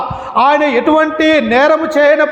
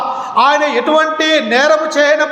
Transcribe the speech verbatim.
ఆయన ఎటువంటి నేరము చేయన